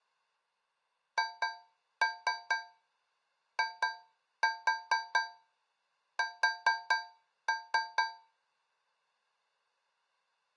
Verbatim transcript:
(no speech)